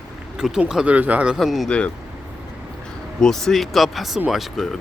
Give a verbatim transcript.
교통카드를 제가 하나 샀는데 뭐 스이카 파스모 아실 거예요.